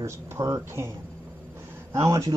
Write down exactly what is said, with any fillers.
per can. Now I want you to